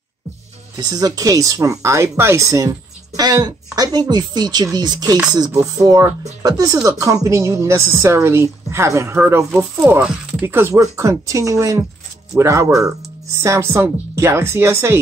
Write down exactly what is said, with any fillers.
This is a case from iBison, and I think we featured these cases before, but this is a company you necessarily haven't heard of before because we're continuing with our Samsung Galaxy S eight.